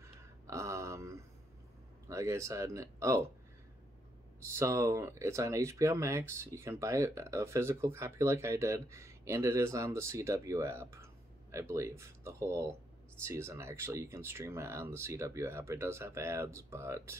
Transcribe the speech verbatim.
Um, like I said, oh, so it's on H B O Max. You can buy a physical copy like I did, and it is on the C W app, I believe. The whole season, actually. You can stream it on the C W app. It does have ads, but